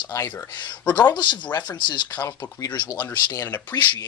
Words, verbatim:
either. Regardless of references comic book readers will understand and appreciate,